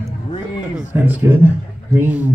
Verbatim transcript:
That's good. Green.